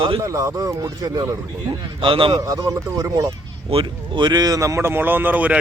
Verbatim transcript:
അത് മുടിച്ച് തന്നെയാണ് എടുക്കുന്നത്. അത് വന്നിട്ട് ഒരു മുളം ഒരു ഒരു നമ്മുടെ മുളം എന്ന് പറഞ്ഞാൽ